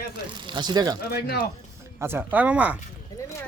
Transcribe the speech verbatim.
আশি টাকা। আচ্ছা তাই মামা